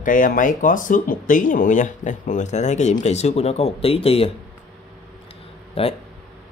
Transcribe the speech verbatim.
Cây máy có xước một tí nha mọi người nha. Đây mọi người sẽ thấy cái điểm chày xước của nó có một tí tia. Đấy.